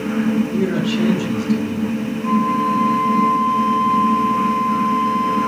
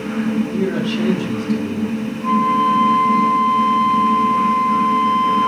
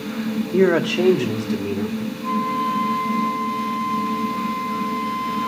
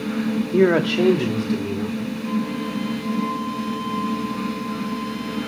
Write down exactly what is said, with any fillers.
Here are changes to me.